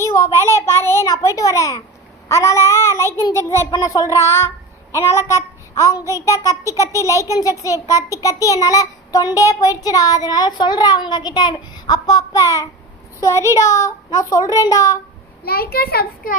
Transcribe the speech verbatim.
நீ உன் வேலையை பாரு, நான் போயிட்டு வரேன். அதனால் லைக் அண்ட் சப்ஸ்கிரைப் பண்ண சொல்கிறா. என்னால் கத் அவங்கக்கிட்ட கத்தி கத்தி லைக் அண்ட் சப்ஸ்கிரைப் கத்தி கத்தி என்னால் தொண்டே போயிடுச்சுடா. அதனால் சொல்கிறேன் அவங்கக்கிட்ட அப்போ அப்போ. சரிடா, நான் சொல்கிறேன்டா. Like and subscribe